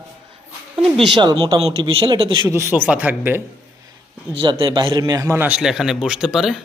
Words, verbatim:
মানে বিশাল, মোটামুটি বিশাল। এটাতে শুধু সোফা থাকবে, যাতে বাইরের মেহমান আসলে এখানে বসতে পারে।